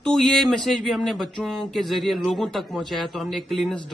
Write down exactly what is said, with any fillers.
तो ये मैसेज भी हमने बच्चों के जरिए लोगों तक पहुंचाया। तो हमने क्लीनेस्ट